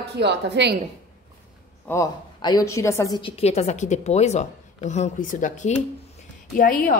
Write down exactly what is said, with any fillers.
Aqui, ó, tá vendo? Ó, aí eu tiro essas etiquetas aqui depois, ó. Eu arranco isso daqui. E aí, ó,